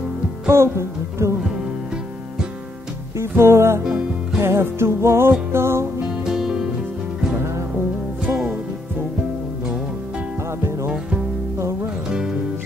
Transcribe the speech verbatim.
open the door before I have to walk down my old forty-four, Lord. I've been on around.